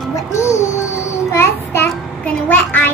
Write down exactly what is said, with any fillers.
Wet me. First step, gonna wet eye.